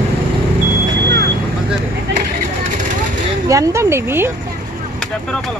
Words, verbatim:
ఎంతండి ఇవి? డెబ్బై రూపాయలు.